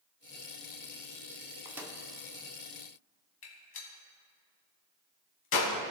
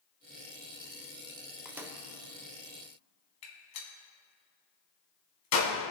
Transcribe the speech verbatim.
(no speech)